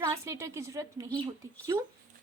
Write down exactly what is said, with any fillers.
Translator की ज़रूरत नहीं होती। क्यों?